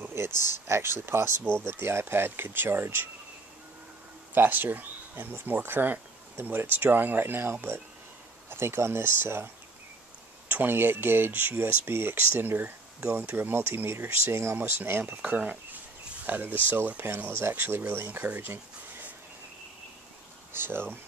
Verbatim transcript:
it's actually possible that the iPad could charge faster and with more current than what it's drawing right now, but I think on this uh, twenty-eight gauge U S B extender going through a multimeter, seeing almost an amp of current out of the solar panel is actually really encouraging. So